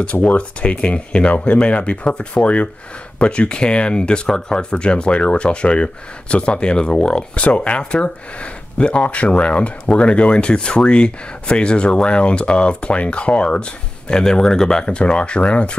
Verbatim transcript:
it's worth taking. You know, it may not be perfect for you, but you can discard cards for gems later, which I'll show you. So it's not the end of the world. So after the auction round, we're going to go into three phases or rounds of playing cards, and then we're going to go back into an auction round and three